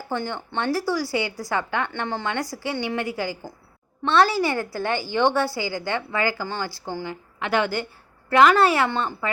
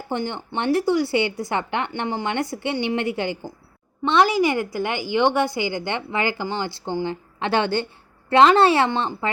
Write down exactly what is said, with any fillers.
கொஞ்சம் மஞ்சத்தூள் சேர்த்து சாப்பிட்டா நம்ம மனசுக்கு நிம்மதி கிடைக்கும். மாலை நேரத்தில் யோகா செய்கிறத வழக்கமாக வச்சுக்கோங்க. அதாவது பிராணாயாமா